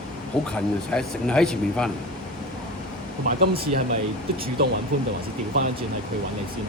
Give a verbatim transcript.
好近嘅，喺成日喺前面翻嚟。同埋今次係咪都主動揾潘頓，還是調翻轉係佢揾你先？